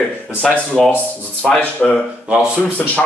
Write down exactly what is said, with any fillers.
Das heißt, du brauchst so zwei, äh, brauchst fünfzehn Schatten.